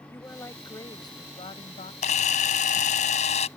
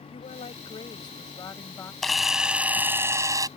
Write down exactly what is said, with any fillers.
You are like graves with rotting boxes.